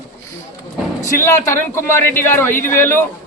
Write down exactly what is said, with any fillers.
చిల్లా తరుణ్ కుమార్ రెడ్డి గారు ఐదు వేలు